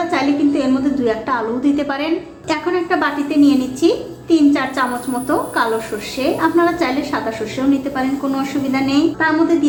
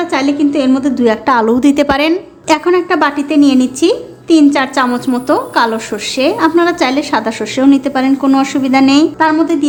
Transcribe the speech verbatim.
চাইলে কিন্তু এর মধ্যে দুই একটা আলু দিতে পারেন। এখন একটা বাটিতে নিয়ে নিচ্ছি তিন চার চামচ মতো কালো সর্ষে, আপনারা চাইলে সাদা সর্ষেও নিতে পারেন, কোনো অসুবিধা নেই। তার মধ্যে